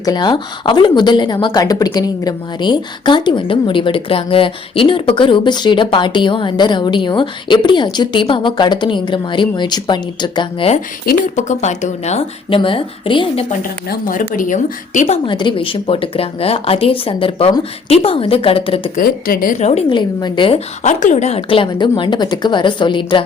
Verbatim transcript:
இருக்கலாம், அவளை முதல்ல நாம கண்டுபிடிக்கணுங்கிற மாதிரி கார்த்தி வந்து முடிவெடுக்கிறாங்க. இன்னொரு பக்கம் ரூபஸ்ரீயோட பாட்டியும் அந்த ரவுடியும் எப்படியாச்சும் தீபாவை கடத்தணுங்கிற மாதிரி முயற்சி பண்ணிட்டு இருக்காங்க. இன்னொரு பக்கம் பார்த்தோம்னா நம்ம ரியா என்ன பண்றாங்கன்னா மறுபடியும் தீபா மாதிரி விஷயம் போட்டுக்கிறாங்க. அதே சந்தர்ப்பம் தீபா வந்து கடத்துறதுக்கு ரெண்டு ரவுடிங்களையும் வந்து ஆட்களோட ஆட்களை வந்து மண்டபத்துக்கு வர சொல்லிடுறாங்க.